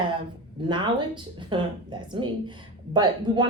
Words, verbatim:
have knowledge, that's me, but we want